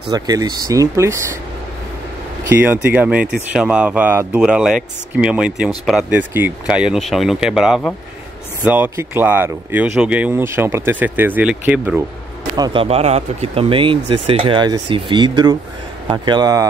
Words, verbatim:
Aqueles simples, que antigamente se chamava Duralex, que minha mãe tinha uns pratos desses que caía no chão e não quebrava. Só que, claro, eu joguei um no chão pra ter certeza e ele quebrou. Ó, tá barato aqui também, dezesseis reais esse vidro. Aquela